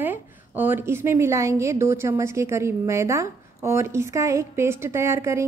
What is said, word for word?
है और इसमें मिलाएंगे दो चम्मच के करीब मैदा और इसका एक पेस्ट तैयार करेंगे।